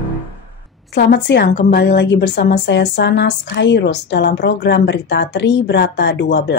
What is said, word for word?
Selamat siang, kembali lagi bersama saya Sanas Khairus dalam program Berita Tribrata dua belas.